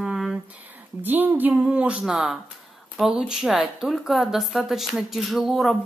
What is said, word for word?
Деньги можно получать, только достаточно тяжело работать.